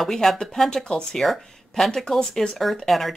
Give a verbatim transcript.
We have the pentacles here. Pentacles is earth energy.